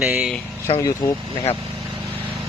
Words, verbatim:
ในช่อง ยูทูบ นะครับ